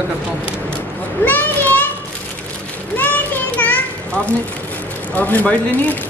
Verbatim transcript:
करता हूँ। आपने आपने बाइट लेनी है?